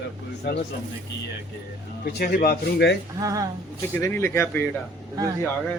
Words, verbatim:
ਕੀ ਹੈ ਕਿ ਪਿੱਛੇ ਅਸੀਂ ਬਾਥਰੂਮ ਗਏ ਹਾਂ ਹਾਂ ਉੱਥੇ ਕਿਤੇ ਨਹੀਂ ਲਿਖਿਆ ਪੇਡ ਆ ਜਦੋਂ ਅਸੀਂ ਆ ਗਏ